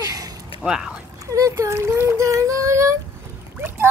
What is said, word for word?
Wow.